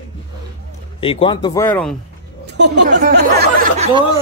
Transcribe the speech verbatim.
¿Y cuántos fueron?